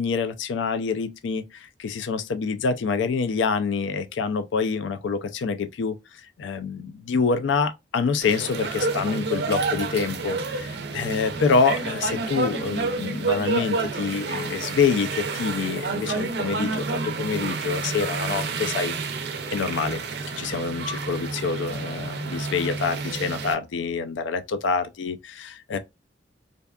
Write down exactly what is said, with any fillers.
relazionali, ritmi che si sono stabilizzati magari negli anni e che hanno poi una collocazione che è più, ehm, diurna, hanno senso perché stanno in quel blocco di tempo. Ehm, però, ehm, se tu, uhm, banalmente ti svegli, ti attivi invece nel pomeriggio, tardo pomeriggio, la sera, la notte, sai, è normale che ci siamo in un circolo vizioso, ehm, di sveglia tardi, cena tardi, andare a letto tardi, ehm